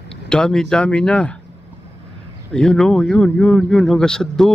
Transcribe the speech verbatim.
Dami-dami na. Ayun o, yun, yun, yun, hanggang sa doon.